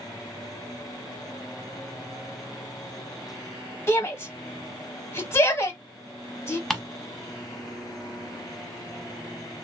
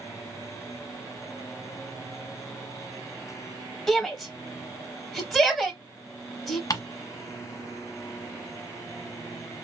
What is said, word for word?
Damn it! Damn it!